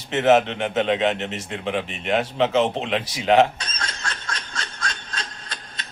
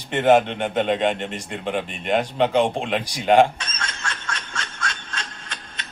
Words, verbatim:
Inspirado na talaga niya, Mister Maravillas. Makaupo lang sila.